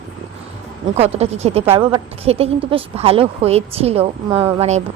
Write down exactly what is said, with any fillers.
কতটা কি খেতে পারবো, বাট খেতে কিন্তু বেশ ভালো হয়েছিল, মানে